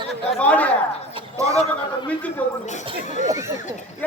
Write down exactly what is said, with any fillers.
மிஞ்சி போகுது